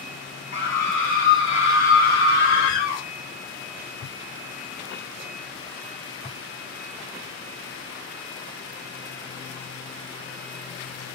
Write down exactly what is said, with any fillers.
(no speech)